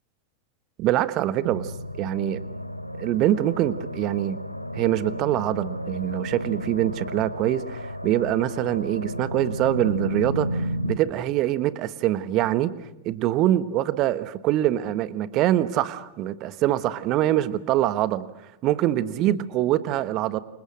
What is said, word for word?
بالعكس على فكرة، بص يعني البنت ممكن ت- يعني هي مش بتطلع عضل. يعني لو شكل في بنت شكلها كويس، بيبقى مثلا ايه جسمها كويس بسبب الرياضة. بتبقى هي ايه متقسمة، يعني الدهون واخدة في كل م- م- مكان، صح، متقسمة صح، انما هي مش بتطلع عضل. ممكن بتزيد قوتها العضل.